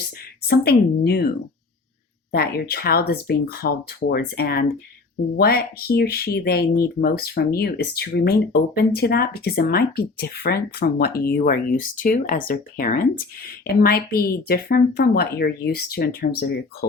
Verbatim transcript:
something new that your child is being called towards, and what he or she, they need most from you is to remain open to that, because it might be different from what you are used to as their parent. It might be different from what you're used to in terms of your culture.